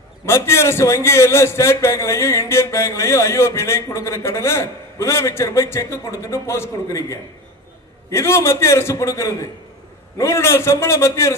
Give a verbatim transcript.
மத்திய அரசு வங்கியில ஸ்டேட் பேங்க்லயும் இந்தியன் பேங்க்லயும் ஐஓபிலையும் கொடுக்கிற கடனை முதலமைச்சர் போய் செக் கொடுத்துட்டு போஸ்ட் கொடுக்குறீங்க. இதுவும் மத்திய அரசு கொடுக்கிறது. நூறு நாள் சம்பளம் மத்திய அரசு